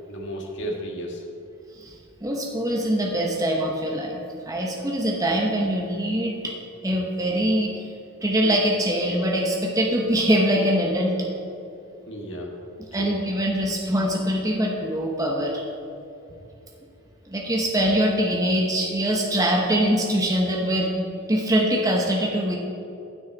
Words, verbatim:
The most carefree, yes. No, school isn't the best time of your life. High school is a time when you need a very treated like a child but expected to behave like an adult Yeah, and true. given responsibility but no power. Like you spend your teenage years trapped in institutions that were differently constructed to